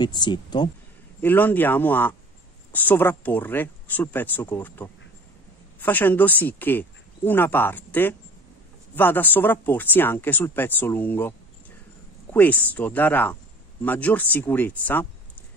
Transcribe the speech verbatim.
pezzetto e lo andiamo a sovrapporre sul pezzo corto, facendo sì che una parte vada a sovrapporsi anche sul pezzo lungo. Questo darà maggior sicurezza